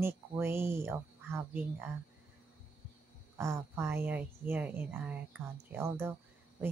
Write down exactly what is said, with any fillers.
unique way of having a, a fire here in our country. Although we